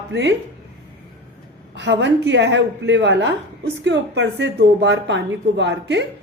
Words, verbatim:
आपने हवन किया है उपले वाला, उसके ऊपर से दो बार पानी को वार के